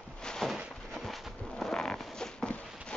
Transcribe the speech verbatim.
(no speech)